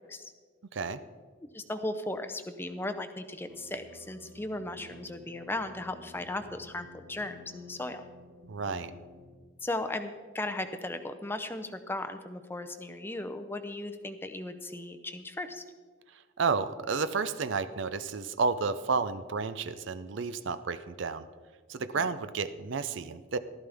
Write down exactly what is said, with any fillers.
Okay. Just the whole forest would be more likely to get sick since fewer mushrooms would be around to help fight off those harmful germs in the soil. Right. So I've got a hypothetical. If mushrooms were gone from a forest near you, what do you think that you would see change first? Oh, the first thing I'd notice is all the fallen branches and leaves not breaking down, so the ground would get messy and thick.